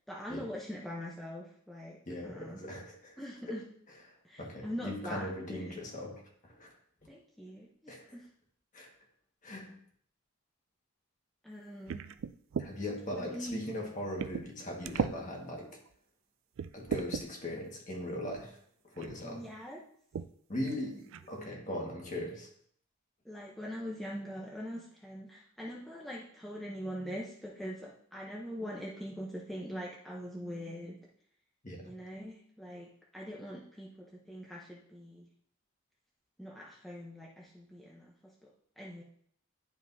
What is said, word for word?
But I'm not watching it by myself. Like, Yeah, uh-uh. okay. I'm not You've kind of that redeemed good. yourself. Thank you. Um, Have you, but what about like speaking you? of horror movies, have you ever had like a ghost experience in real life for yourself? Yes. Really? Okay, go on, I'm curious. Like when I was younger, like when I was ten, I never like told anyone this because I never wanted people to think like I was weird, you Yeah. know? Like I didn't want people to think I should be not at home, like I should be in a hospital. Anyway,